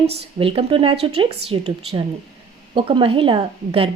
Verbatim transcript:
Friends, welcome to నాచుట్రిక్స్ YouTube channel. ఒక మహిళ గర్భ